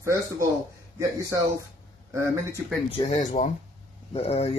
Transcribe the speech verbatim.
First of all, get yourself a miniature pincher. Here's one that uh, you